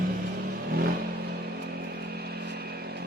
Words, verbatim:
(no speech)